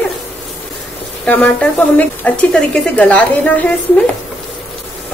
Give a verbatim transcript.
टमाटर को हमें अच्छी तरीके से गला देना है इसमें।